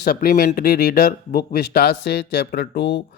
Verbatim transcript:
supplementary reader book Vistas से chapter two